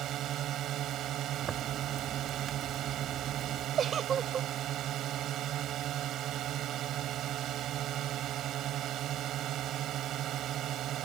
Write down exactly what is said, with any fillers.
(no speech)